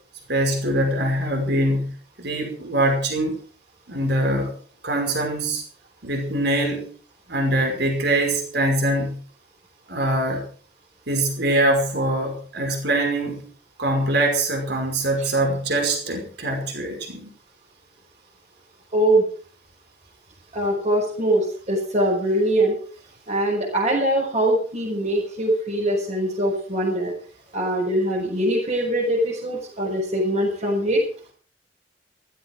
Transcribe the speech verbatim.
space to that I have been rewatching and the concerns with Neil and uh, deGrasse Tyson uh, his way of uh, explaining complex uh, concepts are just captivating. Oh, uh, Cosmos is uh, brilliant, and I love how he makes you feel a sense of wonder. Uh, do you have any favorite episodes or a segment from it?